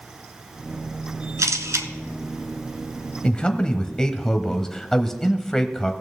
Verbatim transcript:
In company with eight hobos, I was in a freight car